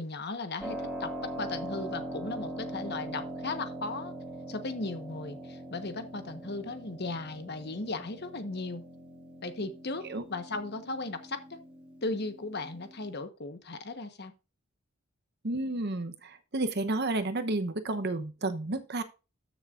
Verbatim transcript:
Nhỏ là đã hay thích đọc Bách khoa toàn thư và cũng là một cái thể loại đọc khá là khó so với nhiều người, bởi vì Bách khoa toàn thư nó dài và diễn giải rất là nhiều. Vậy thì trước Hiểu. và sau khi có thói quen đọc sách đó, tư duy của bạn đã thay đổi cụ thể ra sao? Ừm, thế thì phải nói ở đây là nó đi một cái con đường tầng nấc thang.